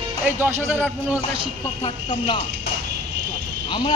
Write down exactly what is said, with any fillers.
এই দশ হাজার আর পনেরো হাজার শিক্ষক থাকতাম না। আমরা